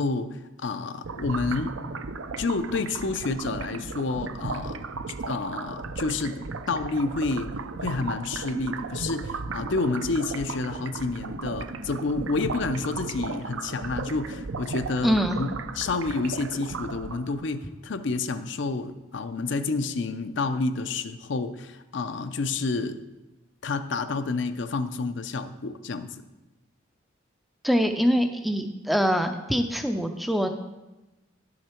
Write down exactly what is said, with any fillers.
啊、呃，我们就对初学者来说，呃呃，就是倒立会会还蛮吃力的。可是啊、呃，对我们这一些学了好几年的，这我我也不敢说自己很强啊，就我觉得稍微有一些基础的，我们都会特别享受啊、呃，我们在进行倒立的时候，啊、呃，就是它达到的那个放松的效果，这样子。对，因为以呃第一次我做